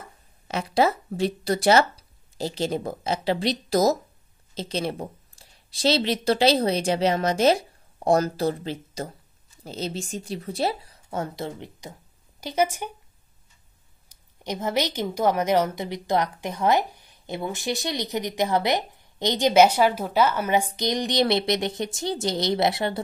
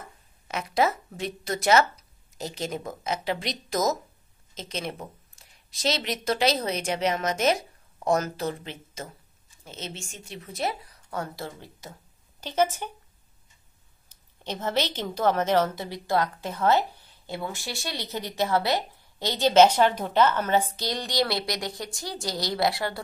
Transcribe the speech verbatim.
একটা বৃত্তচাপ এঁকে নেব, একটা বৃত্ত এঁকে নেব। সেই বৃত্তটাই হয়ে যাবে আমাদের অন্তর্বৃত্ত, এবিসি ত্রিভুজের অন্তর্বৃত্ত। ঠিক আছে, এভাবেই কিন্তু আমাদের অন্তর্বৃত্ত আঁকতে হয় এবং শেষে লিখে দিতে হবে এই যে ব্যাসার্ধটা আমরা স্কেল দিয়ে মেপে দেখেছি যে এই ব্যাসার্ধ